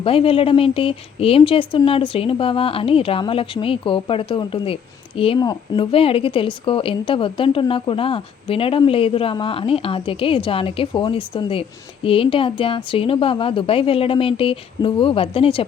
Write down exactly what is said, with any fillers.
అబ్బాయి వెళ్ళడం ఏంటి, ఏం చేస్తున్నాడు శ్రీనుబావ అని రామలక్ష్మి కోపడుతూ ఉంటుంది. ఏమో నువ్వే అడిగి తెలుసుకో, ఎంత వద్దంటున్నా కూడా వినడం లేదు రామా అని ఆద్యకి జానకి ఫోన్ ఇస్తుంది. ఏంటి ఆద్య, శ్రీనుబావ దుబాయ్ వెళ్ళడం ఏంటి, నువ్వు వద్దని చెప్ప